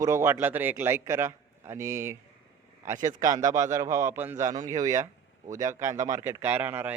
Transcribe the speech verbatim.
पूरक वाटला तर एक लाईक करा आणि असेच कांदा बाजारभाव आपण जाणून घेऊया. उद्या कांदा मार्केट काय राहणार आहे.